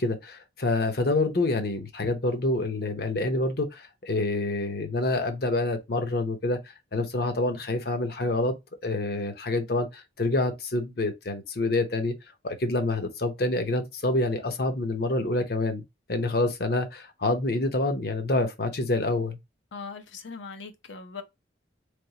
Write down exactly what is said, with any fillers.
كده. ف فده برضه يعني من الحاجات برضه اللي مقلّقاني برضه آآ إن أنا أبدأ بقى أتمرّن وكده. أنا بصراحة طبعًا خايف أعمل حاجة غلط، آآ الحاجة دي طبعًا ترجع تصيب يعني تصيب إيديّا تاني، وأكيد لمّا هتتصاب تاني أكيد هتتصاب يعني أصعب من المرّة الأولى كمان، لإن خلاص أنا عضم إيدي طبعًا يعني ضِعف ما عادش زي الأول. آه، ألف سلامة عليك. ب